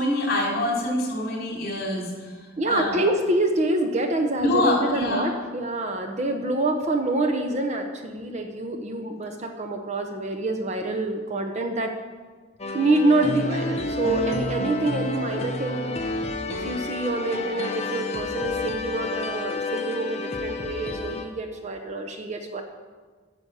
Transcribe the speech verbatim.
many eyeballs in so many ears. Yeah, Uh, things these days get Blow exaggerated up, a yeah. lot. Yeah, they blow up for no reason actually. Like you you must have come across various viral content that need not be viral. So any anything, any minor thing, if you see on the internet, if a person is singing on a singing in a different way, so he gets viral or she gets viral.